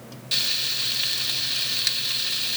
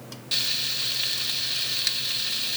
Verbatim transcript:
(no speech)